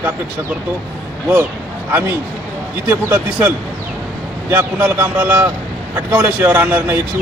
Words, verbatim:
अपेक्षा करतो व आम्ही जिथे कुठं दिसल त्या कुणाल कामराला हटकावल्याशिवाय राहणार नाही.